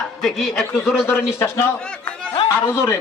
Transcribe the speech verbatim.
দেখি একটু জোরে জোরে নিঃশ্বাস নাও, আরো জোরে।